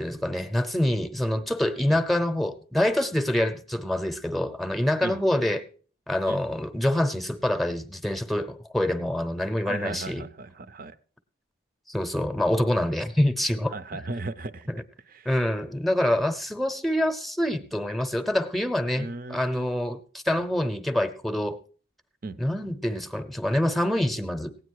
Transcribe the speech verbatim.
ですかね、夏に、そのちょっと田舎の方、大都市でそれやるとちょっとまずいですけど、あの田舎のうん。方で、あうん。の、上半身すっぱだかで自転車と声でもあの何も言われないはいはいはいはいし、はいはい。そうそう、まあ男なんで、一応。はいはいはいはい。うん。だから、あ過ごしやすいと思いますよ。ただ冬はうね、あーん。の、北の方に行けば行くほど、うん。なんていうんですかね、しょうかね、まあ寒いし、まず。